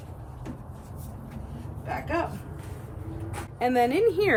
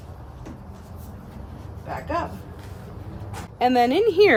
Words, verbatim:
Back up. And then in here,